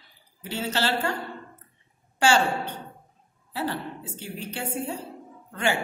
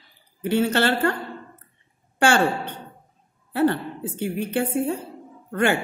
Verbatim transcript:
Green colour का parrot है ना, इसकी वीक कैसी है, रेड।